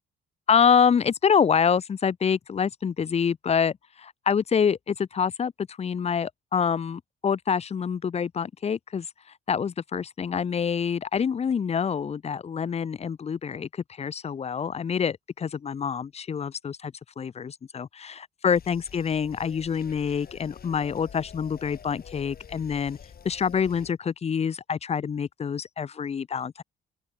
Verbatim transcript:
Um, it's been a while since I baked, life's been busy, but I would say it's a toss-up between my, um, old-fashioned lemon blueberry bundt cake, 'cause that was the first thing I made. I didn't really know that lemon and blueberry could pair so well. I made it because of my mom, she loves those types of flavors, and so for Thanksgiving, I usually make an my old-fashioned lemon blueberry bundt cake, and then the strawberry Linzer cookies, I try to make those every Valentine